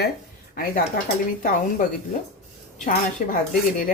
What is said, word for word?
आणि दाताखाली मी चावून बघितलं, छान असे भाजले गेलेले